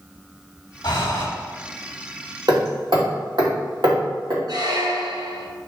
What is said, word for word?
(no speech)